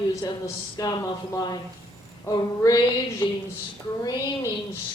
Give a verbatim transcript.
and the scum of life, a raging, screaming,